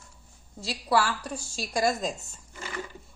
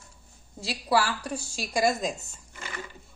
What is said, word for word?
de quatro xícaras dessa.